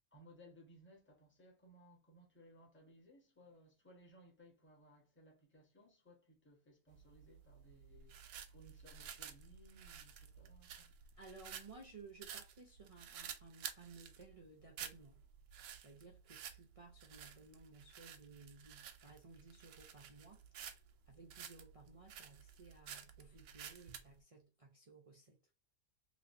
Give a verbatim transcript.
En modèle de business, tu as pensé à comment, comment tu allais le rentabiliser? Soit, soit les gens ils payent pour avoir accès à l'application, soit tu te fais sponsoriser par des fournisseurs de produits, je sais pas. Alors moi je, je partais sur un, un, un modèle d'abonnement. C'est-à-dire que tu pars sur un abonnement mensuel de par exemple dix euros par mois. Avec dix euros par mois, tu as accès à, aux vidéos et tu as accès, accès aux recettes.